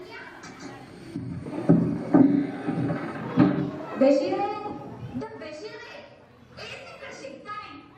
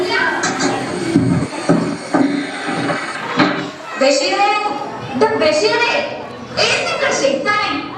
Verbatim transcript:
ബഷീറേ, ബഷീറേ, എന്തൊക്കെ ശൈത്താനെ